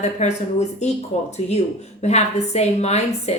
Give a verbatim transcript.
person who is equal to you, who have the same mindset